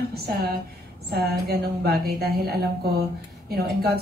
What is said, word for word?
sa sa ganong bagay dahil alam ko, you know, in God's